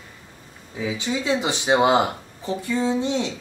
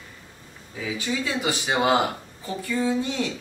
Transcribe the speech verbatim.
えー、注意点としては、呼吸に